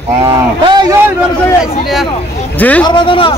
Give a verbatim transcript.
জি